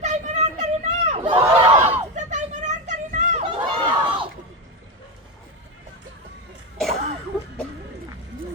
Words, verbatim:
Tayo meron ka rin na! Isa tayo meron ka rin na!